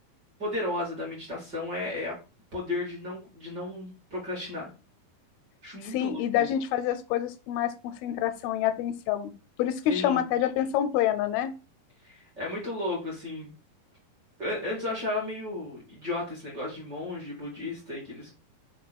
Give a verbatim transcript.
poderosa da meditação é, é o poder de não, de não procrastinar. Sim, louco. E da gente fazer as coisas com mais concentração e atenção. Por isso que Sim. chama até de atenção plena, né? É muito louco, assim. Antes eu achava meio idiota esse negócio de monge budista e que eles